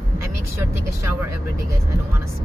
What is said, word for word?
I make sure to take a shower every day, guys. I don't want to